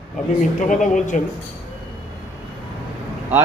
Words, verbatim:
আপনি মিথ্যা কথা বলছেন।